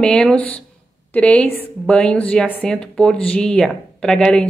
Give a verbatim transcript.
menos três banhos de assento por dia, para garantir